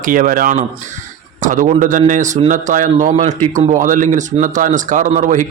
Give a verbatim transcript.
ാണ് അതുകൊണ്ട് തന്നെ സുന്നത്തായ നോമ്പനുഷ്ഠിക്കുമ്പോൾ അതല്ലെങ്കിൽ സുന്നത്തായ നിസ്കാരം നിർവഹിക്കുമ്പോൾ